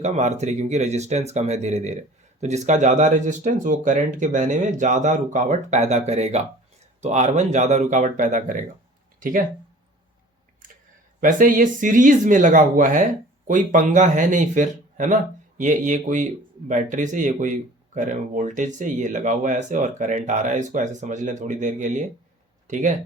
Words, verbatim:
Come, are three क्योंकि resistance कम है धीरे धीरे, तो जिसका ज़्यादा रेजिस्टेंस वो करंट के बहने में ज़्यादा रुकावट पैदा करेगा, तो आर वन ज़्यादा रुकावट पैदा करेगा। ठीक है, वैसे ये सीरीज में लगा हुआ है, कोई पंगा है नहीं फिर, है ना, ये ये कोई बैटरी से, ये कोई करंट वोल्टेज से ये लगा हुआ है ऐसे, और करंट आ रहा है, इसको ऐसे समझ लें थोड़ी देर के लिए। ठीक है,